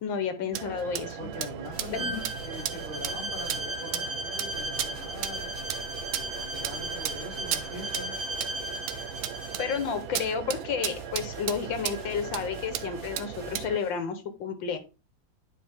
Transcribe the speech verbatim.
No había pensado eso. Pero, pero no creo porque, pues, lógicamente él sabe que siempre nosotros celebramos su cumpleaños.